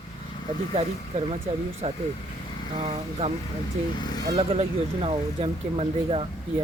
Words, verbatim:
અધિકારી કર્મચારીઓ સાથે ગામ જે અલગ અલગ યોજનાઓ જેમ કે મનરેગા, પીએમ